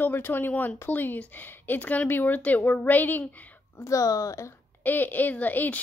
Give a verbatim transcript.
October twenty-first, please. It's gonna be worth it. We're rating the, the H